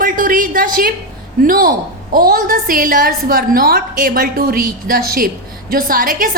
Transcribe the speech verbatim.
to reach the ship? No, all the sailors were not able to reach the ship. जो सारे के